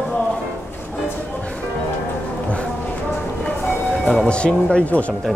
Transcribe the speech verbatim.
なんかもう寝台乗車みたい